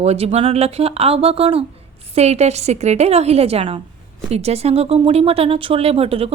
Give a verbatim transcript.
ମୋ ଜୀବନର ଲକ୍ଷ୍ୟ ଆଉ ବା କ'ଣ ସେଇଟା ସିକ୍ରେଟ୍ ରହିଲେ ଜାଣ। ପିଜ୍ଜା ସାଙ୍ଗକୁ ମୁଢ଼ି ମଟନ ଛୋଲେ ଭଟୁରେକୁ